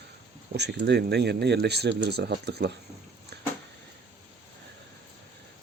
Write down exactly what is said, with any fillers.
O şekilde yeniden yerine yerleştirebiliriz rahatlıkla.